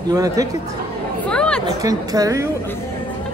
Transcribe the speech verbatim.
You wanna take it? For what? I can carry you.